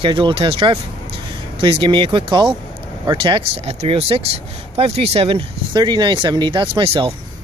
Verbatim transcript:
Schedule a test drive, please give me a quick call or text at three oh six, five three seven, three nine seven oh. That's my cell.